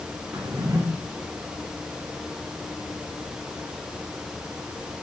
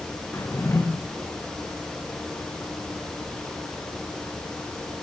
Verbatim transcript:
(no speech)